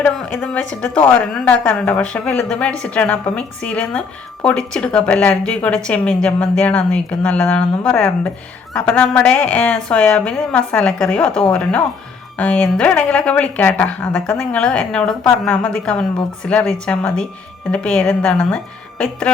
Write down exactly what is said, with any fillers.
ഇടും ഇതും വെച്ചിട്ട് തോരൻ ഉണ്ടാക്കാനുണ്ട്. പക്ഷെ വലുത് മേടിച്ചിട്ടാണ്. അപ്പം മിക്സിയിൽ നിന്ന് പൊടിച്ചെടുക്കുക. അപ്പോൾ എല്ലാവരും ചോദിക്കൂടെ ചെമ്മീൻ ചമ്മന്തിയാണെന്ന് ചോദിക്കും, നല്ലതാണെന്നും പറയാറുണ്ട്. അപ്പം നമ്മുടെ സോയാബീൻ മസാലക്കറിയോ തോരനോ എന്ത് വേണമെങ്കിലൊക്കെ വിളിക്കാം കേട്ടോ. അതൊക്കെ നിങ്ങൾ എന്നോട് പറഞ്ഞാൽ മതി, കമൻറ്റ് ബോക്സിൽ അറിയിച്ചാൽ മതി ഇതിൻ്റെ പേരെന്താണെന്ന്. അപ്പോൾ ഇത്ര